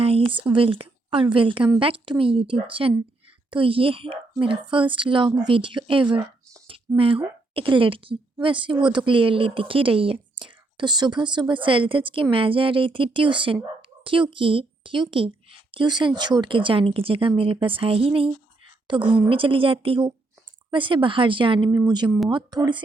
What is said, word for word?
Guys, welcome और welcome back to my YouTube channel. तो ये है मेरा फर्स्ट लॉन्ग वीडियो एवर। मैं हूँ एक लड़की, वैसे वो तो क्लियरली दिख ही रही है। तो सुबह सुबह सज धज के मैं जा रही थी ट्यूशन, क्योंकि क्योंकि ट्यूशन छोड़ के जाने की जगह मेरे पास है ही नहीं, तो घूमने चली जाती हूँ। वैसे बाहर जाने में मुझे मौत थोड़ी सी